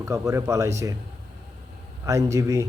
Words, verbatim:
কাপড়ে পালাইছে। আইনজীবী